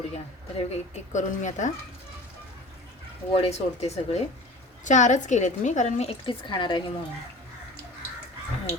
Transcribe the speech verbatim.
तर एक एक करून मी आता वडे सोडते. सगळे चारच केलेत मी, कारण मी एकटीच खाणार आहे म्हणून.